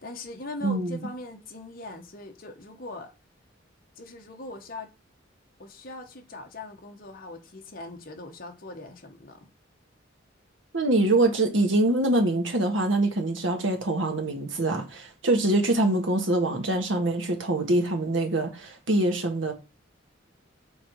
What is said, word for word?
但是因为没有这方面的经验，嗯、所以就如果就是如果我需要我需要去找这样的工作的话，我提前你觉得我需要做点什么呢？那你如果知已经那么明确的话，那你肯定知道这些投行的名字啊，就直接去他们公司的网站上面去投递他们那个毕业生的